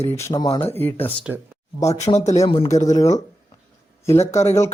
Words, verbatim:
നിരീക്ഷണമാണ് ഈ ടെസ്റ്റ്. ഭക്ഷണത്തിലെ മുൻകരുതലുകൾ. ഇലക്കറികൾ